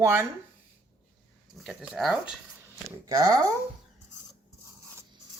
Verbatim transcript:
one. Get this out. There we go.